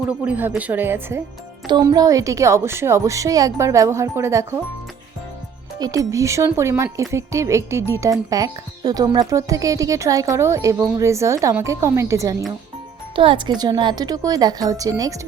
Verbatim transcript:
পুরোপুরিভাবে সরে গেছে। তোমরাও এটিকে অবশ্যই অবশ্যই একবার ব্যবহার করে দেখো। এটি ভীষণ পরিমাণ এফেক্টিভ একটি ডিটান প্যাক। তো তোমরা প্রত্যেকে এটিকে ট্রাই করো এবং রেজাল্ট আমাকে কমেন্টে জানিও। তো আজকের জন্য এতটুকুই, দেখা হচ্ছে নেক্সট